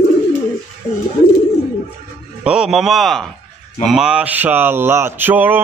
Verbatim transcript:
ও মামা, মাশাআল্লাহ, চরম